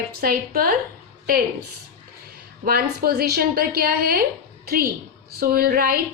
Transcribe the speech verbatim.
left side पर tense, ones position पर क्या है थ्री, सो विल राइट